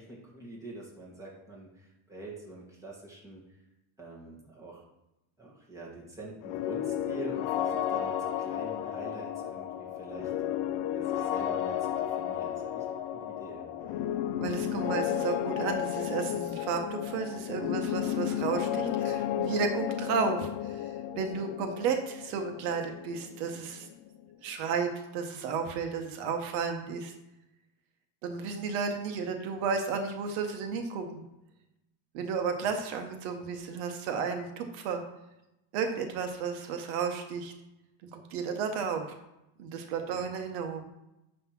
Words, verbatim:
'Ne coole Idee, dass man sagt, man behält so 'n klassischen, ähm, auch auch, ja, dezenten Grundstil und versucht dann mit so kleinen Highlights irgendwie vielleicht, ja, sich selber mehr zu definieren. Das ist eigentlich 'ne coole Idee. Weil es kommt meistens auch gut an. Das ist erstens 'n Farbtupfer, es ist irgendwas, was was raussticht. Jeder guckt drauf. Wenn du komplett so gekleidet bist, dass es schreit, dass es auffällt, dass es auffallend ist, dann wissen die Leute nicht oder du weißt auch nicht, wo sollst du denn hingucken. Wenn du aber klassisch angezogen bist und hast so einen Tupfer, irgendetwas, was was raussticht, dann guckt jeder da drauf und das bleibt auch in Erinnerung.